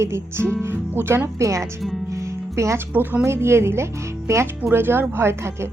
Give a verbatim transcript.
দিচ্ছি কুচানো পেঁয়াজ। পেঁয়াজ প্রথমেই দিয়ে দিলে পেঁয়াজ পুড়ে যাওয়ার ভয় থাকে,